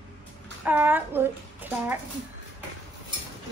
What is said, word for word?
Ah, look at that.